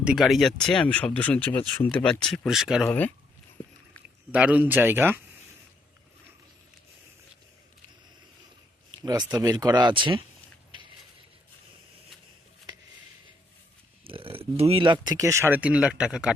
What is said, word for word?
যদি গাড়ি যাচ্ছে আমি শব্দ শুনতে শুনতে পাচ্ছি পরিষ্কারভাবে। দারুণ জায়গা, রাস্তা বের করা আছে। দুই লাখ থেকে সাড়ে তিন লাখ টাকা কাট